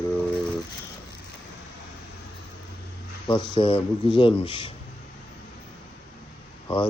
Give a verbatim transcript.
Bak bu güzelmiş. Harika.